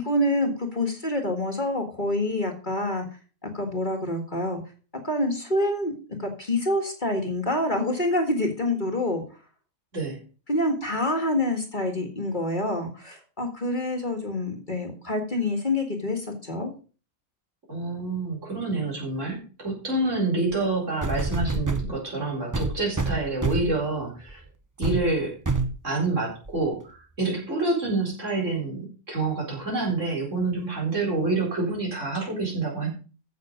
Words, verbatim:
이거는 그 보스를 넘어서 거의 약간, 약간 뭐라 그럴까요? 약간 수행 그러니까 비서 스타일인가?'라고 생각이 들 정도로 네. 그냥 다 하는 스타일인 거예요. 아 그래서 좀 네 갈등이 생기기도 했었죠. 어 그러네요 정말. 보통은 리더가 말씀하신 것처럼 막 독재 스타일에 오히려 일을 안 맡고 이렇게 뿌려주는 스타일인 경우가 더 흔한데 이거는 좀 반대로 오히려 그분이 다 하고 계신다고 하